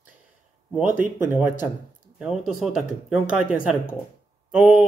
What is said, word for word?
もうあといっぷんで終わっちゃうの。山本草太くん、よんかい転サルコー。おー